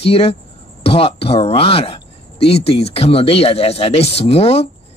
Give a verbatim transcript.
mosquito, part piranha. These things come on, they, they swarm.